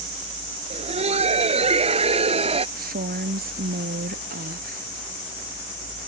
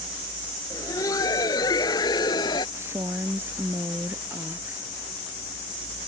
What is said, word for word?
Forms mode off.